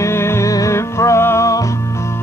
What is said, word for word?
from